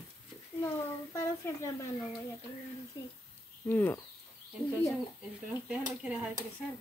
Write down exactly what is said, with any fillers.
No, pero siempre más no voy a tener así. No. Entonces, entonces usted lo quiere dejar crecer.